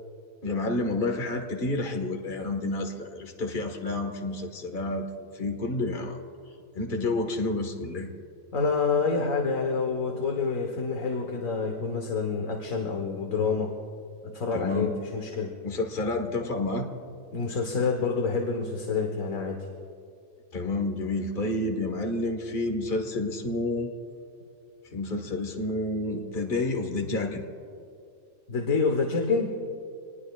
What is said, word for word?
يا معلم والله في حاجات كتيرة حلوة الأيام دي نازلة، عرفتها في أفلام في مسلسلات في كله يا مان. أنت جوك شنو بس قول لي. انا اي حاجه يعني، لو تقولي فيلم حلو كده يكون مثلا اكشن او دراما اتفرج عليه، تمام. مفيش مشكله. مسلسلات تنفع معاك؟ ومسلسلات برضو بحب المسلسلات يعني عادي. تمام جميل. طيب يا معلم في مسلسل اسمه في مسلسل اسمه The Day of the Jackal. The Day of the Chicken.